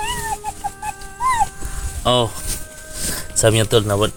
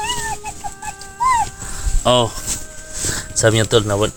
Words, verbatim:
Oh, sabi niya tol, nawal,